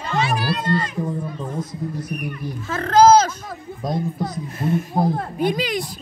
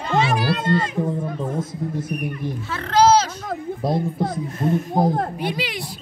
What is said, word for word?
отыз килограммда осы белдесуден кейін дайын тұрсын Бөлекбаев